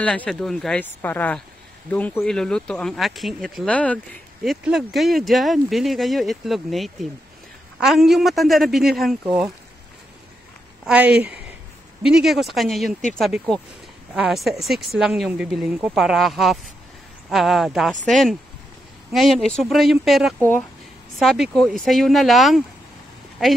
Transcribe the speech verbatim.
lang siya doon guys para doon ko iluluto ang aking itlog. Itlog kayo dyan. Bili kayo itlog native. Ang yung matanda na binilhan ko ay binigay ko sa kanya yung tip. Sabi ko uh, six lang yung bibiling ko para half uh, dozen. Ngayon eh sobra yung pera ko. Sabi ko isa yun na lang.